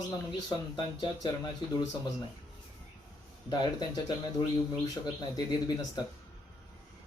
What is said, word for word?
म्हणजे संतांच्या चरणाची धूळ समज नाही. डायरेक्ट त्यांच्या चरणाची धूळ मिळू शकत नाही, ते देत बी नसतात.